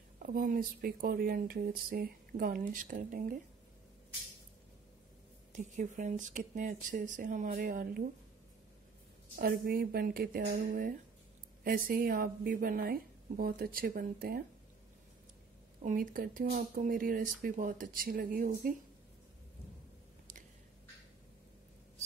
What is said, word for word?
अब हम इस पे कोरिएंडर से गार्निश कर देंगे। देखिए फ्रेंड्स, कितने अच्छे से हमारे आलू अरबी बन के तैयार हुए हैं। ऐसे ही आप भी बनाएं, बहुत अच्छे बनते हैं। उम्मीद करती हूँ आपको मेरी रेसिपी बहुत अच्छी लगी होगी।